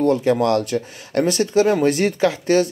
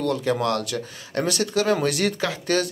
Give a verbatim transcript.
वोल कमाल अमिस सत कर मे मजीद कत